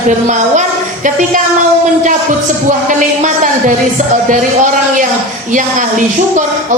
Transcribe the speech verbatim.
dermawan ketika mau mencabut sebuah kenikmatan dari dari orang yang yang ahli syukur.